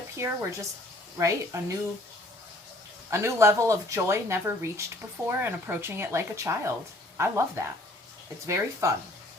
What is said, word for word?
here. We're just, right, a new, a new level of joy never reached before and approaching it like a child. I love that. It's very fun.